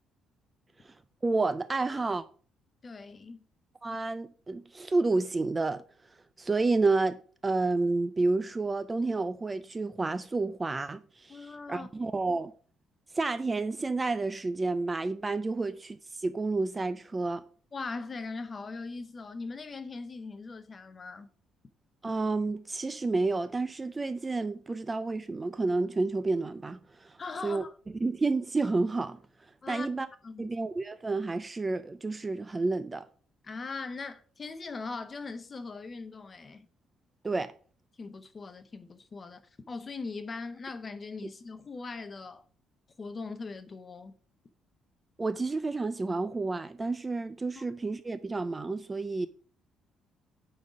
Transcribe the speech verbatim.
我的爱好对，欢呃速度型的，所以呢，嗯，比如说冬天我会去滑速滑，然啊，后夏天现在的时间吧，一般就会去骑公路赛车。哇塞，感觉好有意思哦！你们那边天气已经热起来了吗？嗯，其实没有，但是最近不知道为什么，可能全球变暖吧，所以我最近天气很好，但啊一般这边五月份还是就是很冷的。啊，那天气很好，就很适合运动哎，对。挺不错的，挺不错的哦。所以你一般，那我感觉你是户外的活动特别多。我其实非常喜欢户外，但是就是平时也比较忙，所以